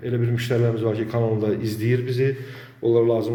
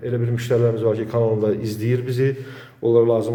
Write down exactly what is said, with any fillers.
Elə bir müştərilərimiz var ki, kanalda izləyir bizi. Onlara lazım